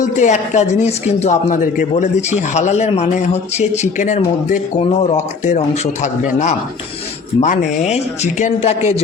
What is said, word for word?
বলতে একটা জিনিস কিন্তু আপনাদেরকে বলে দিচ্ছি, হালালের মানে হচ্ছে চিকেনের মধ্যে কোনো রক্তের অংশ থাকবে না। মানে চিকেনটাকে